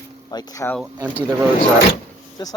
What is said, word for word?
like how empty the roads are. Just